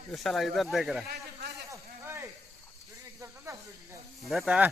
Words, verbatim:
साला इधर देख रहा देता